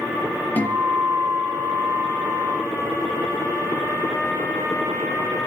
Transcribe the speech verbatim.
(no speech)